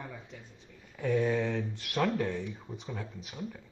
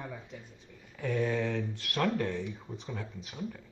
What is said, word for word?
And Sunday, what's going to happen Sunday?